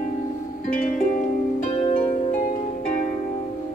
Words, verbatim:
(no speech)